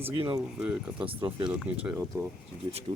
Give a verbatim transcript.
Zginął w katastrofie lotniczej, oto gdzieś tu.